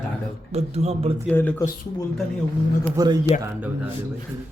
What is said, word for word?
બધું સાંભળતી હોય એટલે કશું બોલતા નહીં, એવું મને ખબર આવી ગયા. તાંડવ તાંડવ